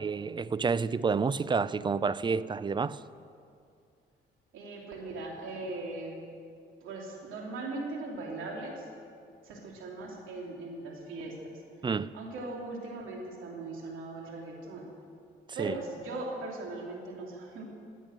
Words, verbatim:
Eh, ¿escuchás ese tipo de música, así como para fiestas y demás? Eh, pues mira, eh, pues normalmente los bailables se escuchan más en, en las fiestas, Mm, aunque últimamente está muy sonado el reggaetón. Pero sí. pues yo personalmente no soy